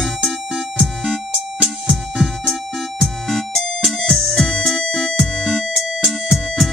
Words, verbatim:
(no speech)